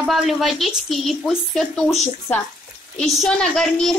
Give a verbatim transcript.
Добавлю водички и пусть все тушится. Еще на гарнир